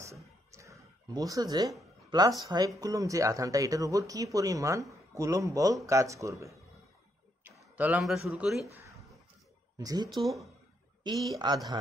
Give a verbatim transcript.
বলছে যে plus five coulomb যে আধানটা এটার উপর কি পরিমাণ কুলম বল কাজ করবে। তাহলে আমরা শুরু করি। যেহেতু এই আধান